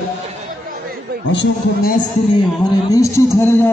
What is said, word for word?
অসংখ্য ম্যাচ তিনি মানে মিষ্টি ছেড়ে যাওয়া